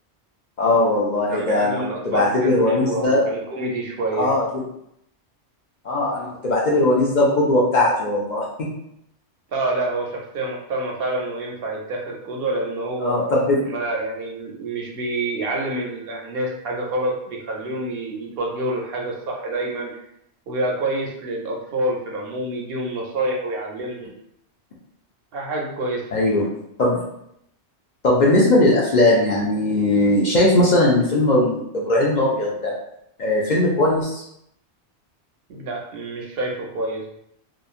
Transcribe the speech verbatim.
اه والله ده انا كنت بعتبر ونيس حلوة ده. وكان كوميدي شوية. اه اكيد. اه انا كنت بعتبر ونيس ده القدوة بتاعتي والله. اه لا، هو شخصية محترمة فعلا وينفع يتاخد قدوة، لأن اه هو طب بت... ما يعني مش بيعلم ال- الناس حاجة غلط، بيخليهم ي- يتوجهوا للحاجة الصح دايما، ويبقى كويس للأطفال في العموم، يديهم نصايح ويعلمهم حاجة كويسة. ايوه. طب طب بالنسبة للافلام يعني شايف مثلا ان فيلم ابراهيم الابيض ده آه فيلم كويس؟ لا، مش شايفه كويس.